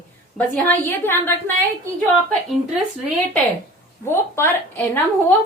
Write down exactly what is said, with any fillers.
बस यहाँ ये ध्यान रखना है कि जो आपका इंटरेस्ट रेट है वो पर एनम हो,